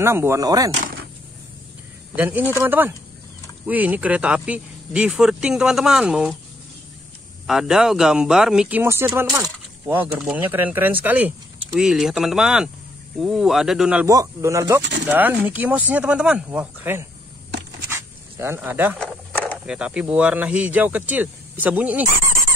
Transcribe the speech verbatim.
enam berwarna oranye. Dan ini teman-teman, wih, ini kereta api diverting teman-teman. Mau ada gambar Mickey Mouse-nya teman-teman. Wah, gerbongnya keren-keren sekali. Wih, lihat teman-teman. Uh, ada Donald Bo, Donald Duck dan Mickey Mouse-nya teman-teman. Wow, keren. Dan ada kereta api berwarna hijau kecil. Bisa bunyi nih.